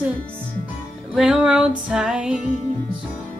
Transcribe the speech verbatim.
Railroad ties